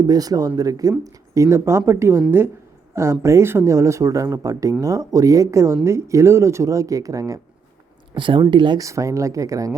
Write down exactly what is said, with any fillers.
பேஸில் வந்திருக்கு. இந்த ப்ராப்பர்ட்டி வந்து ப்ரைஸ் வந்து எவ்வளோ சொல்கிறாங்கன்னு பார்த்தீங்கன்னா ஒரு ஏக்கர் வந்து எழுபது லட்ச ரூபா கேட்குறாங்க. செவன்ட்டி லேக்ஸ் ஃபைனலாக கேட்குறாங்க.